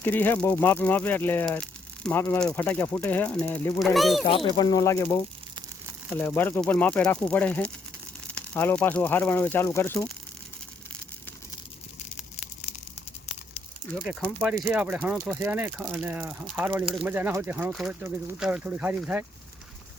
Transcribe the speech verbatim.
કરી છે બહુ માપે માપે એટલે માપે માપે ફટાક્યા ફૂટે છે અને લીંબુડાની તાપે પણ ન લાગે બહુ એટલે બળતું પણ માપે રાખવું પડે છે. હાલો પાછું હારવાનું ચાલુ કરશું. જોકે ખંપારી છે આપણે હણોથો છે અને હારવાની થોડીક મજા ના હોતી. હણોથો હોય તો ઉતાવળ થોડી ખારી થાય